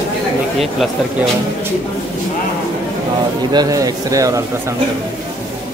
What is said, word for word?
देखिए प्लास्टर किया हुआ है और इधर है एक्सरे और अल्ट्रासाउंड कर रहे हैं।